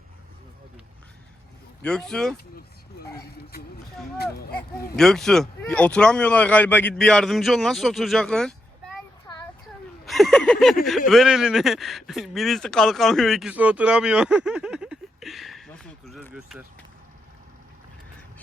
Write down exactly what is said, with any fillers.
Göksu. Göksu. Oturamıyorlar galiba, git bir yardımcı ol. Nasıl oturacaklar? Ben kalkamıyorum. Ver elini. Birisi kalkamıyor, ikisi oturamıyor. Nasıl oturacağız göster.